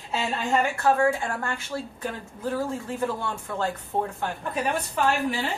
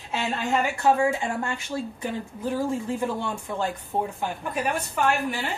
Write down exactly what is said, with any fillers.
And I have it covered, and I'm actually gonna literally leave it alone for like four to five minutes. Okay, that was five minutes.